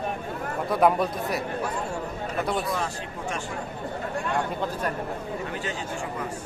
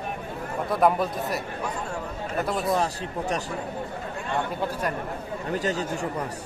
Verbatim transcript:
কত দাম বলতেছে? কত বলছো? আশি পঁচাশি। আপনি কত চান? আমি চাইছি দুশো পাঁচ।